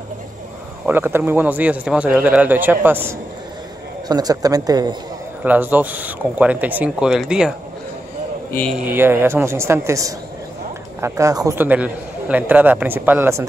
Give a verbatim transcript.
Hola, ¿qué tal? Muy buenos días, estimados seguidores del Heraldo de Chiapas. Son exactamente las dos con cuarenta y cinco del día. Y eh, hace unos instantes, acá justo en el, la entrada principal a la central